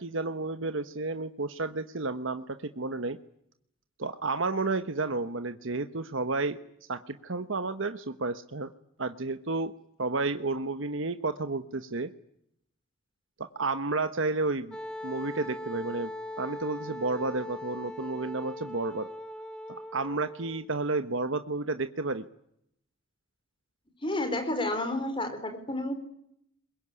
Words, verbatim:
কি যেন মুভি বের হয়েছে, আমি পোস্টার দেখছিলাম, নামটা ঠিক মনে নেই। তো আমার মনে হয় কি জানো, মানে যেহেতু সবাই, সাকিব খান তো আমাদের সুপারস্টার, আর যেহেতু সবাই ওর মুভি নিয়েই কথা বলতেছে, তো আমরা চাইলে ওই মুভিটা দেখতে পাই। মানে আমি তো বলতেছি বরবাদের কথা, ওর নতুন মুভির নাম হচ্ছে বরবাদ। তো আমরা কি তাহলে ওই বরবাদ মুভিটা দেখতে পারি? হ্যাঁ, দেখা যায়। আমার মনে হয় শা- শাকিব খানের